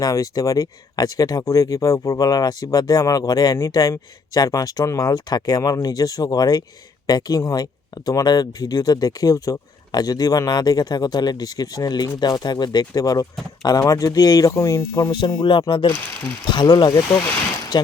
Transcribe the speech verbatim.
না বেচতে পারি। আজকে ঠাকুরের কৃপায় উপরওয়ালার আশীর্বাদে আমার ঘরে এনি টাইম চার পাঁচ টন মাল থাকে, আমার নিজস্ব ঘরেই প্যাকিং হয়, তোমরা ভিডিওতে দেখেওছো। আর যদি বা না দেখে থাকো তাহলে ডিসক্রিপশনে লিঙ্ক দেওয়া থাকবে, দেখতে পারো। আর আমার যদি এই রকম ইনফরমেশানগুলো আপনাদের ভালো লাগে তো